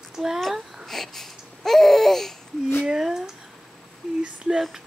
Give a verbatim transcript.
Well, yeah, you slept